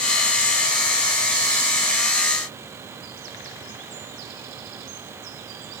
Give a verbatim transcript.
(no speech)